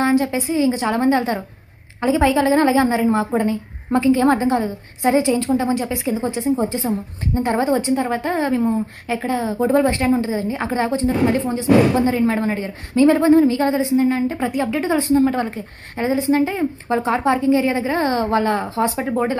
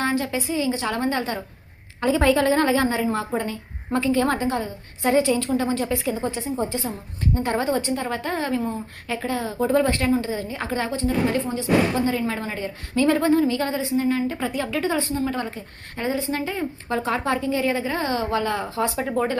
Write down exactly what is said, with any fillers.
అని చెప్పేసి ఇంకా చాలామంది వెళ్తారు. అలాగే పైకి వెళ్ళగానే అలాగే అన్నారండి మాకు కూడా. మాకు ఇంకేం అర్థం కాలేదు. సరే చేయించుకుంటామని చెప్పేసి కిందకు వచ్చేసి ఇంక వచ్చేసాము. నేను తర్వాత వచ్చిన తర్వాత మేము ఎక్కడ కోటిపల్లి బస్ స్టాండ్ ఉంటుంది కదండి, అక్కడ దాకా వచ్చిన తర్వాత మళ్ళీ ఫోన్ చేసి వెళ్ళిపోతున్నారండి మేడం అని అడిగారు. మేము వెళ్ళిపోతున్నామని మీకు ఎలా తెలుస్తుందండి అంటే ప్రతి అప్డేట్ తెలుస్తుంది అనమాట వాళ్ళకి. ఎలా తెలుస్తుందంటే వాళ్ళ కార్ పార్కింగ్ ఏరియా దగ్గర వాళ్ళ హాస్పిటల్ బోర్డు